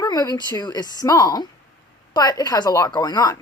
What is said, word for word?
We're moving to is small, but it has a lot going on.